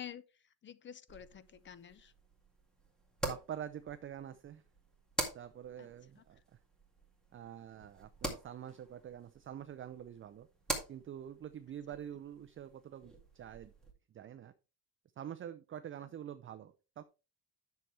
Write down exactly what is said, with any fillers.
এর রিকোয়েস্ট করে থাকে গানের। পাপ্পারাজি কয়টা গান আছে, তারপরে আপনার সালমান শাহ কয়টা গান আছে। সালমান শাহের গানগুলো বেশ ভালো, কিন্তু ওগুলো কি বিয়ে বাড়ির উৎসবে কতটা যায় যায় না। সালমান শাহের কয়টা গান আছে ওগুলো ভালো।